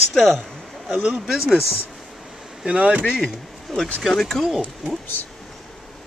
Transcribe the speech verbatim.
A little business in I B. It looks kind of cool. Whoops.